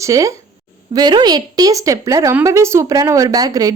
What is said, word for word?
வெறும் எட்டு ஸ்டெப்பில் ரொம்பவே சூப்பரான ஒரு பேக் ரெடி